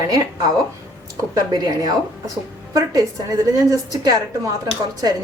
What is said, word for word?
ബിരിയാണി ആവും, കുക്കർ ബിരിയാണി ആവും. സൂപ്പർ ടേസ്റ്റാണ്. ഇതിൽ ഞാൻ ജസ്റ്റ് ക്യാരറ്റ് മാത്രം കുറച്ച് അരിഞ്ഞ്